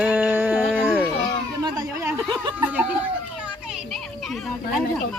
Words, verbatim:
เออจะนอนตาเยอะยังมาอย่างที่